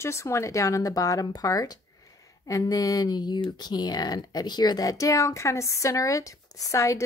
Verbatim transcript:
just want it down on the bottom part. And then you can adhere that down, kind of center it side to